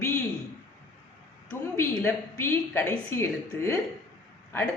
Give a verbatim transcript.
B. தும்பியில B கடைசி எழுத்து. அடுத்து